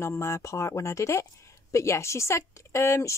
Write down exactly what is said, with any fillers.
on my part when I did it. But yeah, she said um, she